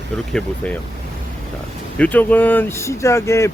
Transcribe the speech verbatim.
이렇게 보세요. 자, 이쪽은 시작의